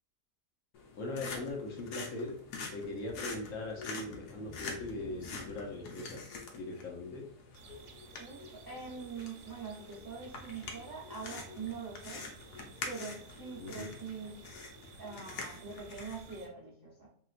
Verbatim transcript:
Bueno, Alejandra, pues un placer. Te quería preguntar, así empezando por esto, de cintura religiosa directamente. Eh, bueno, si te puedo decir sincera, ahora no lo sé, pero sí crecí uh, de pequeña así de religiosa.